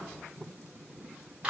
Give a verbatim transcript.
(no speech)